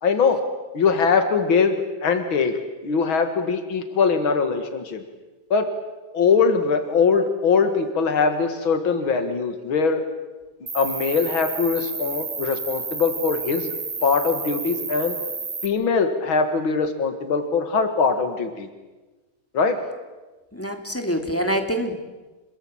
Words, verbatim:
I know you have to give and take. You have to be equal in a relationship. But old old old people have this certain values where a male have to respond responsible for his part of duties and female have to be responsible for her part of duty. Right? Absolutely. And I think